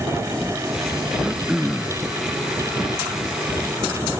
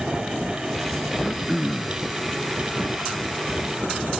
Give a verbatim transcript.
(no speech)